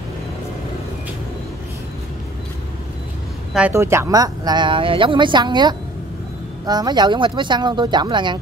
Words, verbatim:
Đây tôi chậm á là giống như máy xăng vậy á, à, máy dầu giống như máy xăng luôn, tôi chậm là ngàn